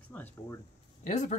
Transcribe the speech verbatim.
It's a nice board. It is a pretty